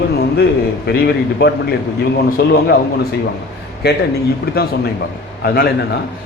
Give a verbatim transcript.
வந்து பெரிய பெரிய டிபார்ட்மெண்ட்டில் இருக்கும். இவங்க ஒன்று சொல்லுவாங்க, அவங்க ஒன்று செய்வாங்க. கேட்டால் நீங்கள் இப்படி தான் சொன்னீங்க. அதனால் என்னென்னா